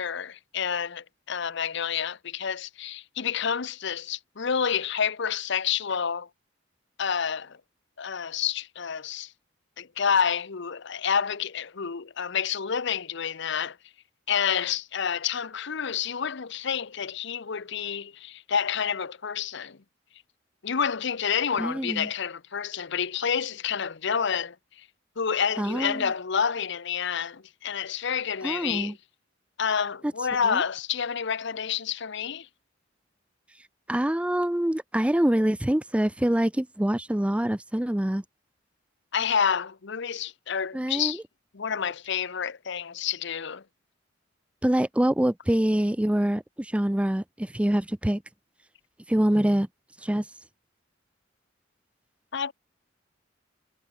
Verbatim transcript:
in uh, Magnolia, because he becomes this really hypersexual uh, uh, uh, guy who advocate who uh, makes a living doing that. And uh, Tom Cruise, you wouldn't think that he would be that kind of a person. You wouldn't think that anyone mm. would be that kind of a person, but he plays this kind of villain who and oh. you end up loving in the end. And it's a very good movie. Oh, um, what nice. else? Do you have any recommendations for me? Um, I don't really think so. I feel like you've watched a lot of cinema. I have. Movies are right? just one of my favorite things to do. But like, what would be your genre if you have to pick? If you want me to suggest?